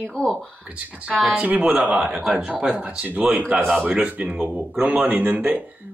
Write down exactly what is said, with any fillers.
그리고 그치 그치 약간 티비 보다가 약간 어, 소파에서 어, 같이 누워있다가 그치. 뭐 이럴 수도 있는 거고 그런 건 있는데 음.